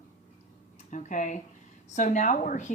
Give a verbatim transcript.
Okay, so now we're